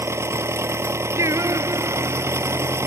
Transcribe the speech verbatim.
(no speech)